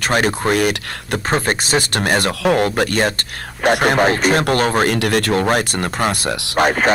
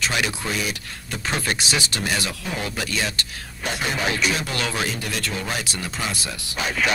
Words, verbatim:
try to create the perfect system as a whole, but yet trample, trample over individual rights in the process. Right.